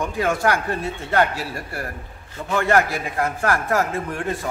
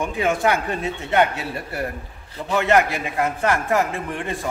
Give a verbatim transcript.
ผมที่เราสร้างขึ้นนี้จะยากเย็นเหลือเกินหลวงพ่อยากเย็นในการสร้างสร้างด้วยมือด้วยสอง